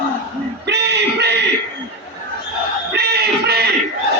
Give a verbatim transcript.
Free, free! Free, free!